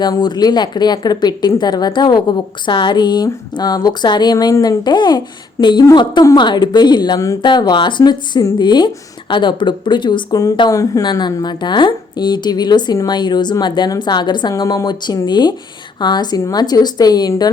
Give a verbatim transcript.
మురళీలు ఎక్కడెక్కడ పెట్టిన తర్వాత ఒక ఒకసారి ఒకసారి ఏమైందంటే నెయ్యి మొత్తం మాడిపోయి ఇల్లంతా వాసన వచ్చింది. అది అప్పుడప్పుడు చూసుకుంటూ ఉంటున్నాను అనమాట. ఈ టీవీలో సినిమా ఈరోజు మధ్యాహ్నం సాగర సంగమం వచ్చింది. ఆ సినిమా చూస్తే ఏంటో